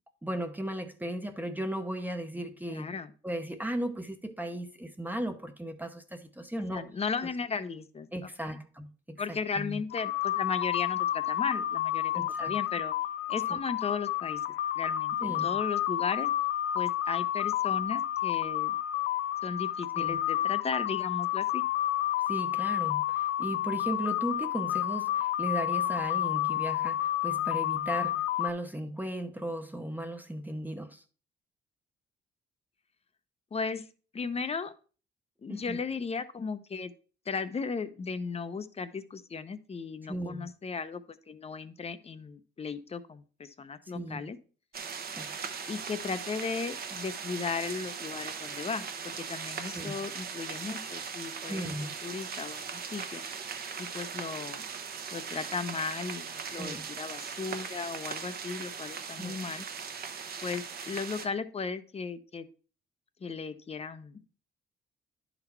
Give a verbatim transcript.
bueno, qué mala experiencia, pero yo no voy a decir que Claro. voy a decir: "Ah, no, pues este país es malo porque me pasó esta situación", O sea, no. no lo Pues generalices, okey. exacto, Porque exactamente. realmente, pues, la mayoría no te trata mal, la mayoría te trata bien, Exacto, pero es sí, como en todos los países, realmente. En sí, todos los lugares, pues, hay personas que son difíciles sí. de tratar, digámoslo así. Sí, claro. Y, por ejemplo, ¿tú qué consejos le darías a alguien que viaja, pues, para evitar malos encuentros o malos entendidos? Pues, primero, yo Ujú. le diría como que trate de de no buscar discusiones, si no Sí, conoce algo, pues, que no entre en pleito con personas sí, locales. exacto. Y que trate de de cuidar los lugares donde va, porque también Sí, eso influye mucho. Si, por ejemplo, un sí, turista va a un sitio y, pues, lo lo trata mal, lo tira sí, basura o algo así, lo cual está muy sí, mal, pues, los locales puede que que que le quieran